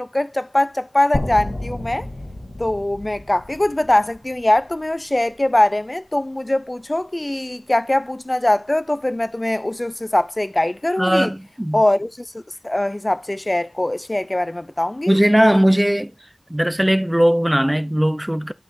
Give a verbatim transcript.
होकर चप्पा चप्पा तक जानती हूँ मैं। तो मैं काफी कुछ बता सकती हूँ यार तुम्हें उस शहर के बारे में। तुम मुझे पूछो कि क्या क्या पूछना चाहते हो, तो फिर मैं तुम्हें उस उस हिसाब से गाइड करूंगी हाँ, और उस उस, अ, हिसाब से शहर को शहर के बारे में बताऊंगी। मुझे ना मुझे दरअसल एक व्लॉग बनाना है, एक व्लॉग शूट कर